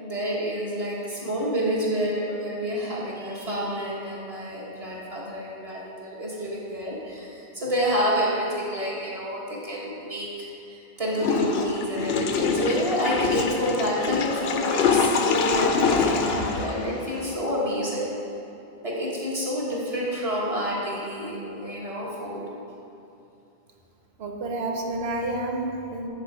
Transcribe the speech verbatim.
There is like small village where where we are having our farmland, and my grandfather and grandmother is living there. So they have everything, like you know they can make tandoori rotis and everything. So whenever I taste for that kind of food, like seaweed and everything from there, it feels so amazing. Like it feels so different from our daily, you know, food. Or perhaps when I am